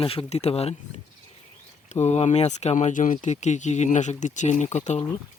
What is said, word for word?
কীটনাশক দিতে পারেন। তো আমি আজকে আমার জমিতে কী কী কীটনাশক দিচ্ছি এই নিয়ে কথা বলবো।